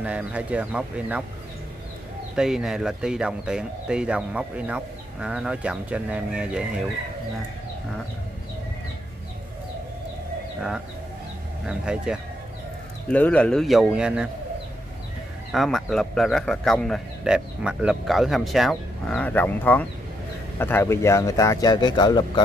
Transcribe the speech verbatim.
Nè em thấy chưa, móc inox. Ti này là ti đồng tiện, ti đồng móc inox. Đó, nói chậm cho anh em nghe dễ hiểu. Đó. Đó. Em thấy chưa? Lưới là lưới dù nha anh em. Đó, mặt lụp là rất là cong rồi, đẹp, mặt lụp cỡ hai mươi sáu, đó, rộng thoáng. Ở thời bây giờ người ta chơi cái cỡ lụp cỡ